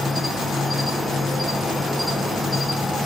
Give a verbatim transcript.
(no speech)